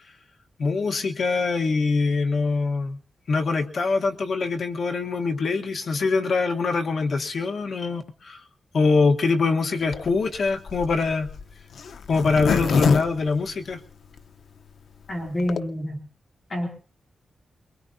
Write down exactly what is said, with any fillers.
música y no, no he conectado tanto con la que tengo ahora mismo en mi playlist. No sé si tendrá alguna recomendación o, o qué tipo de música escuchas, como para, como para ver otros lados de la música. A ver, a ver.